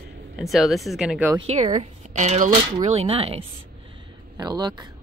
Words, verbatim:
And so this is gonna go here and it'll look really nice. It'll look